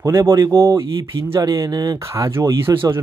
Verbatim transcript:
보내버리고 이 빈자리에는 가주어 it을 써주는